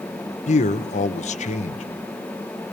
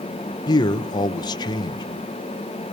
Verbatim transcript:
Here all was changed.